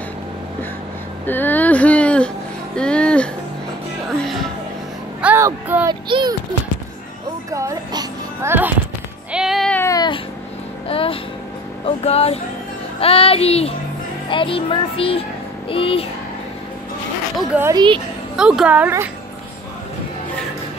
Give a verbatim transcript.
Uh, uh, oh God! Uh, oh God! Uh, uh, uh, oh God! Eddie, Eddie Murphy. E. Oh God! E. Oh God!